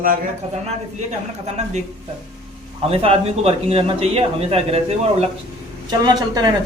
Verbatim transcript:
खतरनाक इसलिए कि हमने खतरनाक देखता है। हमेशा आदमी को वर्किंग रहना चाहिए, हमेशा एग्रेसिव और लक्ष्य चलना चलते रहना